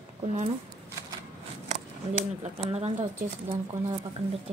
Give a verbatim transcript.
అనుకున్నాను. దీని ఇట్లా కిందకంతా వచ్చేసింది అనుకుని పక్కన పెట్టి